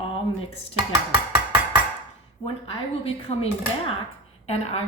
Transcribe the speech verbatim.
all mixed together. When I will be coming back and I